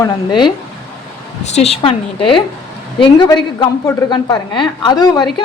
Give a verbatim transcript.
Stitch பண்ணிட்டு எங்கே வரைக்கும் கம் போட்டிருக்கான்னு பாருங்கள். அது வரைக்கும்